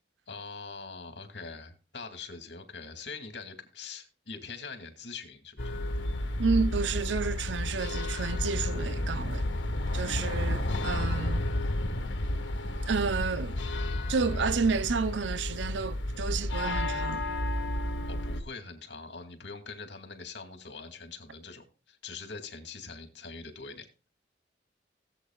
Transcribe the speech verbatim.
哦，OK，大的设计，OK，所以你感觉也偏向一点咨询，是不是？嗯，不是，就是纯设计、纯技术类岗位，就是嗯呃，就而且每个项目可能时间都周期不会很长。哦，不会很长哦，你不用跟着他们那个项目走完全程的这种，只是在前期参参与的多一点。